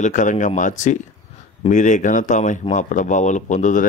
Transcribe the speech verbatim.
కరంగా మార్చి మీరే ఘనత మహిమ ప్రభావాలు పొందుదురు.